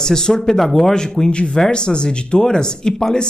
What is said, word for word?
assessor pedagógico em diversas editoras e palestrante.